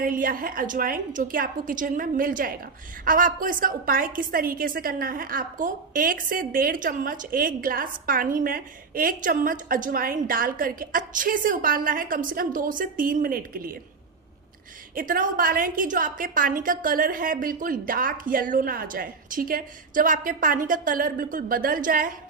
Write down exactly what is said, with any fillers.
लिया है अजवाइन, जो कि आपको किचन में मिल जाएगा। अब आपको इसका उपाय किस तरीके से करना है, आपको एक से डेढ़ चम्मच एक ग्लास पानी में एक चम्मच अजवाइन डाल करके अच्छे से उबालना है, कम से कम दो से तीन मिनट के लिए। इतना उबालें कि जो आपके पानी का कलर है बिल्कुल डार्क येलो ना आ जाए, ठीक है। जब आपके पानी का कलर बिल्कुल बदल जाए